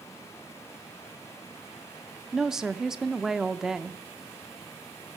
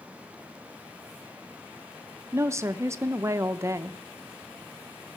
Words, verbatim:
No, sir, he's been away all day.